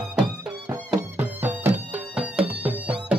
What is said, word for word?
(no speech)